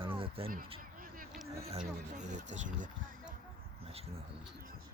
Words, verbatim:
Anlatayım mı? Anladım. Evet, şimdi başka ne yapalım?